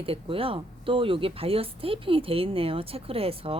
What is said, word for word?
됐고요. 또 여기 바이어스 테이핑이 돼 있네요. 체크를 해서.